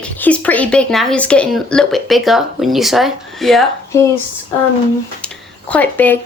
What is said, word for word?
He's pretty big now. He's getting a little bit bigger, wouldn't you say? Yeah. He's um quite big.